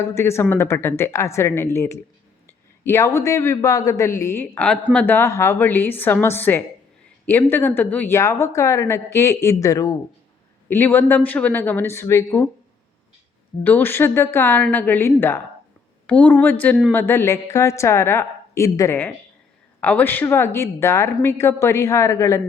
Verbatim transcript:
ಜಾಗೃತಿಗೆ ಸಂಬಂಧಪಟ್ಟಂತೆ ಆಚರಣೆಯಲ್ಲಿ ಇರಲಿ. ಯಾವುದೇ ವಿಭಾಗದಲ್ಲಿ ಆತ್ಮದ ಹಾವಳಿ ಸಮಸ್ಯೆ ಎಂಬತಕ್ಕಂಥದ್ದು ಯಾವ ಕಾರಣಕ್ಕೆ ಇದ್ದರೂ ಇಲ್ಲಿ ಒಂದು ಅಂಶವನ್ನು ಗಮನಿಸಬೇಕು. ದೋಷದ ಕಾರಣಗಳಿಂದ ಪೂರ್ವಜನ್ಮದ ಲೆಕ್ಕಾಚಾರ ಇದ್ದರೆ ಅವಶ್ಯವಾಗಿ ಧಾರ್ಮಿಕ ಪರಿಹಾರಗಳನ್ನು